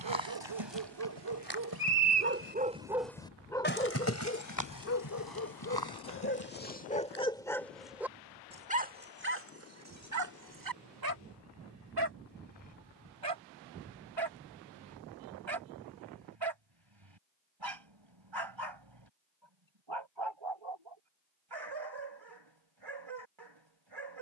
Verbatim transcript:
(no speech)